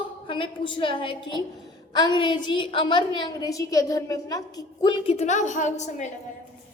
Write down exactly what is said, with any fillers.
हमें पूछ रहा है कि अंग्रेजी अमर ने अंग्रेजी के अध्ययन में अपना कि कुल कितना भाग समय लगाया।